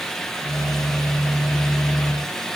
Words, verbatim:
(no speech)